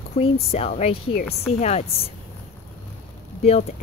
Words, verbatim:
queen cell right here. See how it's built